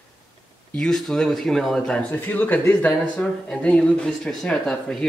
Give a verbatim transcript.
used to live with humans all the time. So if you look at this dinosaur and then you look at this Triceratops right here,